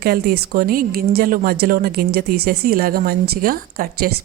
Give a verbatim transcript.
కాయలు తీసుకొని గింజలు మధ్యలో ఉన్న గింజ తీసేసి ఇలాగ మంచిగా కట్ చేసి